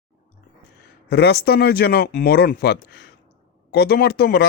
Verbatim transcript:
রাস্তা নয় যেন মরণ ফাঁদ। কদমার্তম